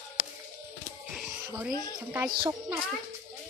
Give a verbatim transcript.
Sorryทำการชกหนัก